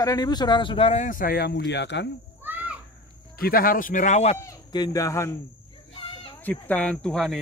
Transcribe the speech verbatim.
Dan ibu saudara-saudara yang saya muliakan, kita harus merawat keindahan ciptaan Tuhan ini.